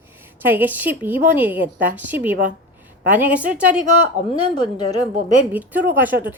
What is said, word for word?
자, 이게 십이 번이 되겠다. 십이 번. 만약에 쓸 자리가 없는 분들은 뭐 맨 밑으로 가셔도